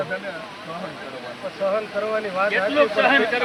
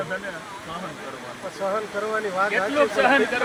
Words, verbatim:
સહન કરવાની વાત